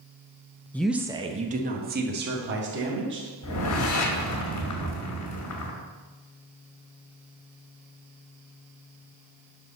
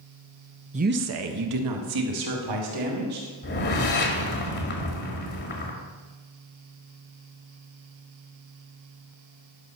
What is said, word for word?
You say you did not see the surprise damage?